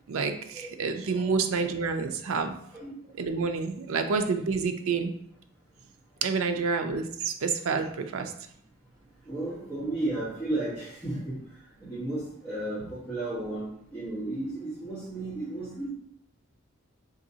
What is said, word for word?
like uh, the most Nigerians have in the morning? Like, what's the basic thing every Nigerian will specify as breakfast? Well, for me, I feel like the most uh, popular one, you know, is, is mostly is mostly